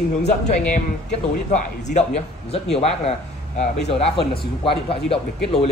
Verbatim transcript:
Hướng dẫn cho anh em kết nối điện thoại di động nhé. Rất nhiều bác là à, bây giờ đa phần là sử dụng qua điện thoại di động để kết nối